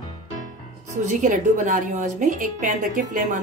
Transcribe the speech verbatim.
सूजी के लड्डू बना रही हूँ आज मैं। एक पैन रख के फ्लेम